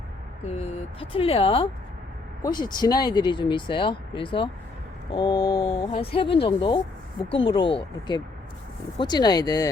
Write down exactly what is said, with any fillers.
그 카틀레아 꽃이 진 아이들이 좀 있어요. 그래서 어, 한 세 분 정도 묶음으로 이렇게 꽂진 아이들